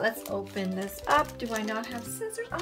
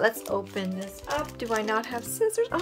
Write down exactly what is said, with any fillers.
Let's open this up. Do I not have scissors? Oh